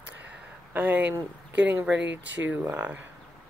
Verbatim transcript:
I'm getting ready to uh,